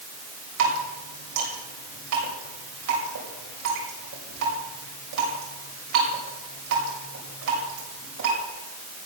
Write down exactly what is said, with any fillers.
(no speech)